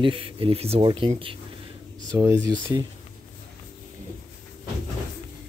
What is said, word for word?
Elif, Elif is working. So as you see,